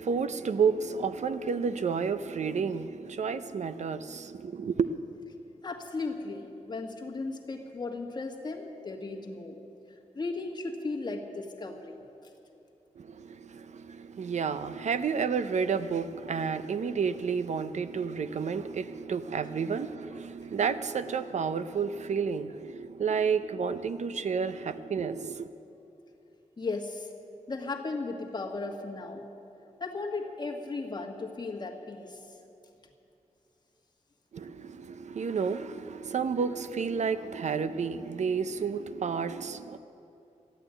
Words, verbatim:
Forced books often kill the joy of reading. Choice matters. Absolutely. When students pick what interests them, they read more. Reading should feel like discovery. Yeah, have you ever read a book and immediately wanted to recommend it to everyone? That's such a powerful feeling, like wanting to share happiness. Yes, that happened with the power of now. I wanted everyone to feel that peace. You know, some books feel like therapy, they soothe parts